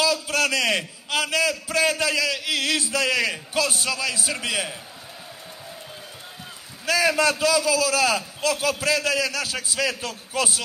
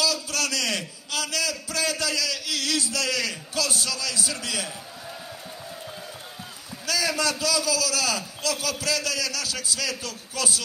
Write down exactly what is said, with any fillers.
odbrane, a ne predaje i izdaje Kosova i Srbije. Nema dogovora oko predaje našeg svetog Kosova.